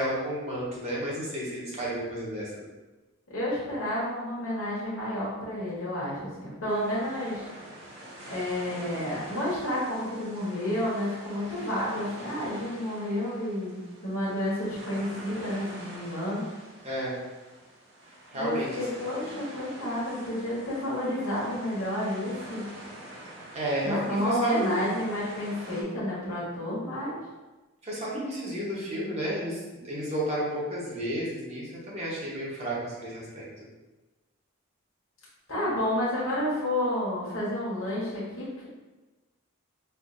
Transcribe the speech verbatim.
um manto, né, mas não sei se eles fariam uma coisa dessa. Eu esperava uma homenagem maior para ele, eu acho, assim. Pelo menos é, mostrar como ele morreu, né? Ficou muito vago, assim, ah, ele morreu de uma doença desconhecida, né, se não me engano. É, realmente. Porque, poxa, coitado, podia ter valorizado melhor isso. É, não foi uma homenagem mais bem feita, né, pro ator, mas... Foi só no iniciozinho do filme, né? Eles, eles voltaram poucas vezes nisso. Eu também achei meio fraco nesse aspecto. Tá bom, mas agora eu vou fazer um lanche aqui.